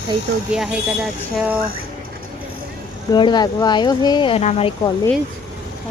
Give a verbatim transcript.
થઈ તો ગયા હે કદાચ દોઢ વાગવા આવ્યો છે અને અમારી કોલેજ